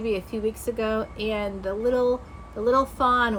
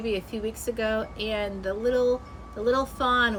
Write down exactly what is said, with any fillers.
a few weeks ago, and the little the little fawn